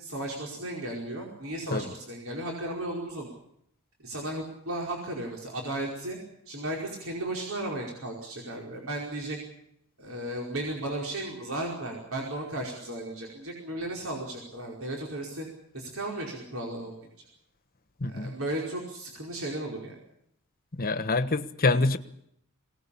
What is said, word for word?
savaşmasını engelliyor. Niye savaşmasını engelliyor? Hak arama yolumuz oldu. İnsanlar hukukla hak arıyor mesela. Adaleti. Şimdi herkes kendi başına aramaya kalkışacak abi. Ben diyecek, e, benim bana bir şey mi zarar ver, ben de ona karşı zarar edecek diyecek. Birbirlerine saldıracaklar abi. Devlet otoritesi nesi kalmıyor çünkü kurallar olmayınca. E, böyle çok sıkıntı şeyler olur yani. Ya herkes kendi